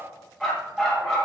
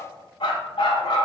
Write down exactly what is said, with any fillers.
(no speech)